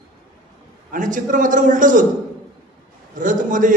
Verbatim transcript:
आणि चित्र मात्र उलटच होतं. रथमध्ये